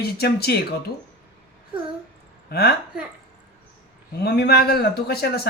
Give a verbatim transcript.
चमची आहे का तू? हा मम्मी मागल ना, तू कशाला